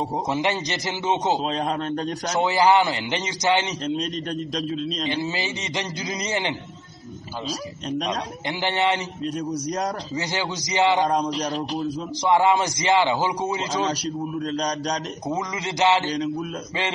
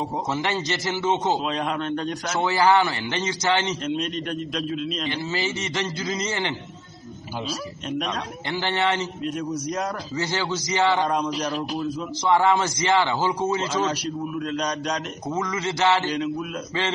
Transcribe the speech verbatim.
ko dañjeten ɗo ko so yahano en dañirtani so yahano en dañirtani en meeɗi dañjude ni enen en meeɗi dañjude ni enen en daña en dañani wiyete ko ziyara wiyete ko ziyara arama ziyara holko woni toon so arama ziyara holko woni toon wullude daade ko wullude daade ene gulla